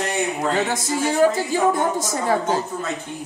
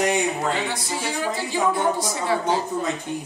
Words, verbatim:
Vai dar cigarro, eu vou pegar uma cegada.